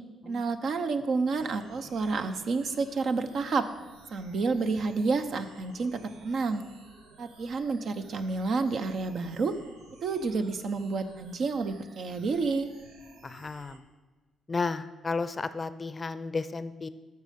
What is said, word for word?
Kenalkan lingkungan atau suara asing secara bertahap sambil beri hadiah saat anjing tetap tenang. Latihan mencari camilan di area baru itu juga bisa membuat anjing lebih percaya diri. Paham. Nah, kalau saat latihan desensi